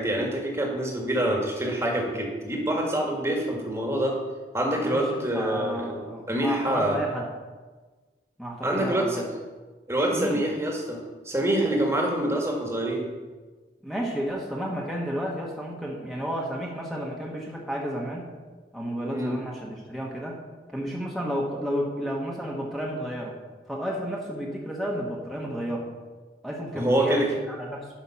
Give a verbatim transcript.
يعني أنت كده، كده بنسبة كبيرة لمّا بتشتري حاجة بتجيب تجيب واحد صاحبك بيفهم في الموضوع ده، عندك مش الواد هتدفع مع سميح احترامي لأي حد، مع احترامي عندك الواد س لأي الواد مين؟ سميح يا اسطى، سميح اللي كان معانا في المدرسة واحنا صغيرين. ماشي يا اسطى، مهما كان دلوقتي يا اسطى ممكن يعني هو سميح مثلا لما كان بيشوف حاجة زمان أو موبايلات زمان إمم. عشان يشتريها وكده، كان بيشوف مثلا لو لو لو مثلا البطارية متغيرة، فالأيفون نفسه بيديك رسالة إن البطارية متغيرة، الأيفون كان هو كده بيعمل ك check على نفسه.